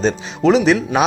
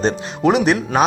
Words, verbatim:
உளுந்தில்